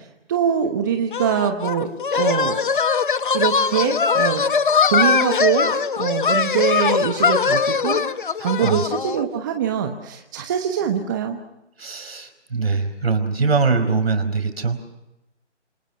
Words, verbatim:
또 우리가 뭐 어 이렇게 어 고민하고 어 문제 의식을 가지고 방법을 찾으려고 하면 찾아지지 않을까요? 네. 그런 희망을 놓으면 안 되겠죠?